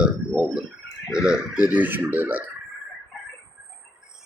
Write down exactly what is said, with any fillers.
oldu. Böyle dediği için böyledir.